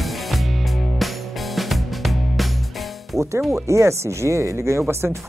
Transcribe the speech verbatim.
O termo E S G ele ganhou bastante